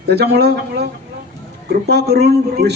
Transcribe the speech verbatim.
त्याच्यामुळं कृपा करून